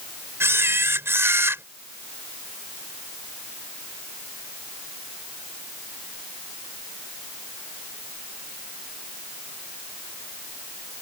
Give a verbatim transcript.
(no speech)